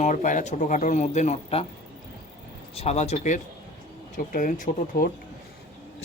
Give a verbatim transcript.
নর পায়রা ছোটোখাটোর মধ্যে নরটা, সাদা চোখের, চোখটা দেখুন ছোটো ঠোঁট,